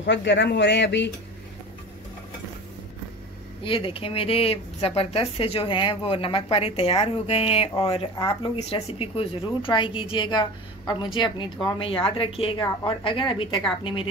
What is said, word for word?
बहुत गर्म हो रहे हैं अभी। ये देखें मेरे ज़बरदस्त से जो हैं वो नमक पारे तैयार हो गए हैं और आप लोग इस रेसिपी को ज़रूर ट्राई कीजिएगा और मुझे अपनी दुआओं में याद रखिएगा। और अगर अभी तक आपने मेरे